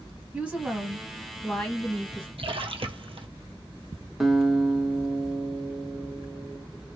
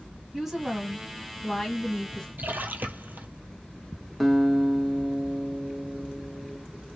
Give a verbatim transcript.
He was alone, lying beneath his